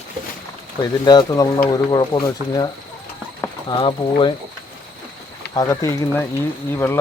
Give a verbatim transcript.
അപ്പോൾ ഇതിൻ്റെ അകത്ത് നമ്മൾ ഒരു കുഴപ്പമെന്ന് വെച്ച് കഴിഞ്ഞാൽ ആ പൂവ് അകത്തിരിക്കുന്ന ഈ ഈ വെള്ളം